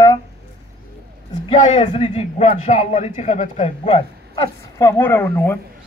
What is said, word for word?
كاع يا زليدي كوان ان شاء الله الانتخابات قايف كوان اتصفى مورا ونوف